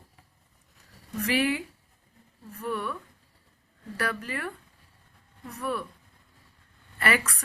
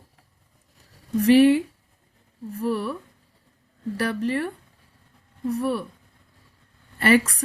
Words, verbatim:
V, V, W, V, X,